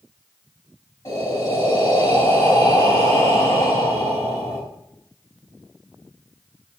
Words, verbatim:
(no speech)